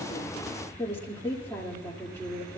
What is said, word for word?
For this complete silence after Julia